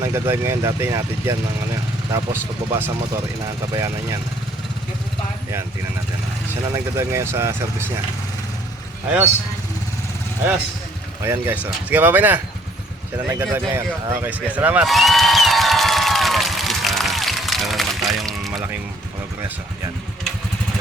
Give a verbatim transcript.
Nagdadrive ngayon, dati natin dyan ng ano, tapos pagbaba sa motor, inaantabayanan yan. Yan, tingnan natin. Siya na nagdadrive ngayon sa service niya. Ayos! Ayos! O yan guys, oh. Sige, babay na! Siya na nagdadrive ngayon. Okay, sige, salamat! Meron naman tayong malaking progreso. Yan.